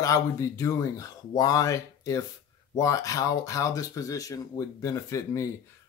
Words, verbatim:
I would be doing, why, if, why, how, how this position would benefit me.